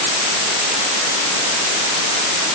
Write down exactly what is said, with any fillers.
(no speech)